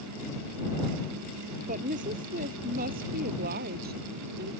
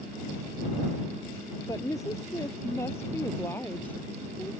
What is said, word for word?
But Missus Smith must be obliged.